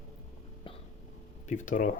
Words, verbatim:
півтора